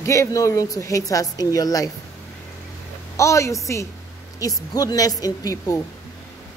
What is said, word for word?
Give no room to haters in your life. All you see is goodness in people.